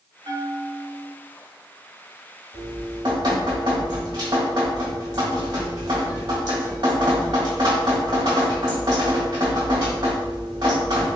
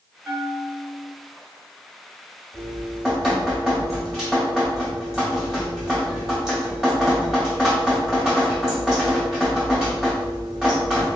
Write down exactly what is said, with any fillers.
(no speech)